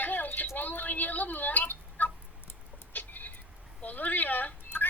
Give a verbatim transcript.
Artık valla oynayalım mı? Olur ya.